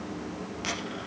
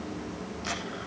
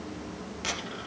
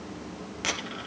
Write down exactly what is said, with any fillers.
(no speech)